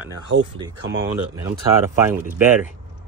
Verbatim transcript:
Now, hopefully, come on up, man. I'm tired of fighting with this battery.